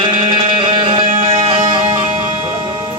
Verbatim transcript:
(no speech)